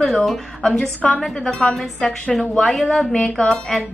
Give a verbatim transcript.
below. Um, just comment in the comment section why you love makeup and